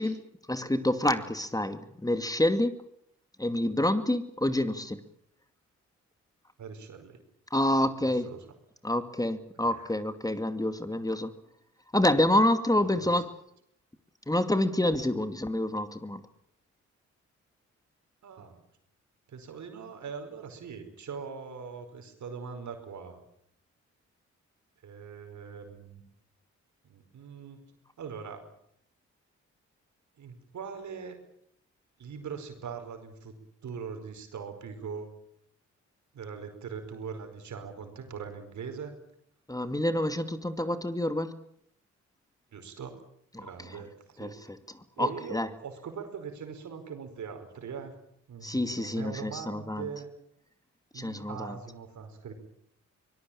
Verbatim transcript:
Ha scritto Frankenstein, Mary Shelley, Emily Brontë o Jane Austen? Mary Shelley. Ah, ok, Questo lo so. ok, ok, ok, grandioso, grandioso. Vabbè, abbiamo un altro, penso, una- un'altra ventina di secondi se mi vuoi fare un'altra domanda. Ah, pensavo di no. E allora sì, c'ho questa domanda qua. Ehm, mm, allora, in quale libro si parla di un futuro distopico della letteratura, diciamo, contemporanea inglese? Uh, millenovecentottantaquattro di Orwell? Giusto? Ok, Grande. perfetto. E Ok, io dai. ho scoperto che ce ne sono anche molti altri, eh. Sì, sì, Mm, sì, è non un ce ne stanno tanti. amante Ce ne di sono tanti. Asimov, ha scritto.